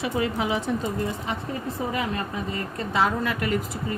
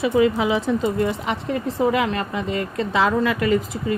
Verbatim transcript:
আশা করি ভালো আছেন। তো ভিউয়ার্স, আজকের এপিসোডে আমি আপনাদেরকে দারুণ একটা লিপস্টিক